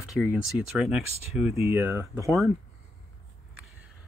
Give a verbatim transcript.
Here you can see it's right next to the uh, the horn.